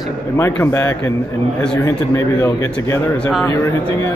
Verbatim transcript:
It might come back, and, and as you hinted, maybe they'll get together. Is that um, what you were hinting at?